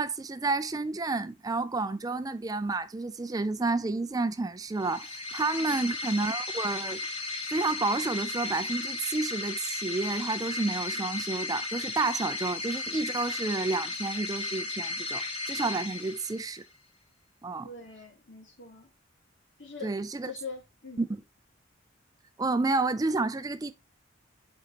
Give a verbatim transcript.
其实在深圳，然后广州那边嘛，就是其实也是算是一线城市了。他们可能我非常保守的说，百分之七十的企业它都是没有双休的，都是大小周，就是一周是两天，一周是一天这种，至少百分之七十。嗯，对，没错，就是对这个是嗯，我没有，我就想说这个地。